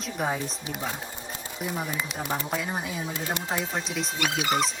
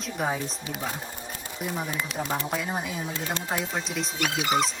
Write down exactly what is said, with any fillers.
guys, diba? So yung mga ganitong trabaho. Kaya naman, ayun, magdadamong tayo for today's video guys.